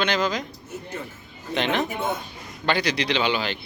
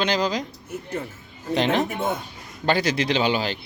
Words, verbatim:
মানে এভাবে তাই না? বাড়িতে দিয়ে দিলে ভালো হয়।